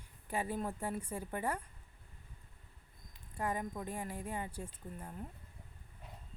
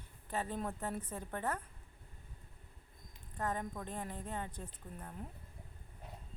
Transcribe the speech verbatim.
Curry మొత్తానికి సరిపడా కారం పొడి అనేది యాడ్ చేసుకుందాము.